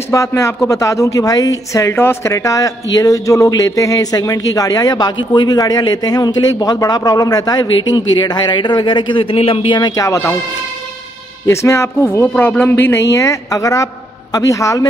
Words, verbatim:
बात मैं आपको बता दूं कि भाई सेल्टॉस, क्रेटा ये जो लोग लेते हैं इस सेगमेंट की गाड़ियां या बाकी कोई भी गाड़ियां लेते हैं उनके लिए एक बहुत बड़ा प्रॉब्लम रहता है वेटिंग पीरियड। हाई राइडर वगैरह की तो इतनी लंबी है मैं क्या बताऊं। इसमें आपको वो प्रॉब्लम भी नहीं है। अगर आप अभी हाल में